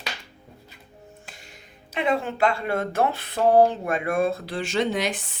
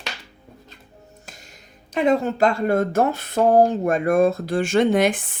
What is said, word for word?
Alors on parle d'enfants ou alors de jeunesse.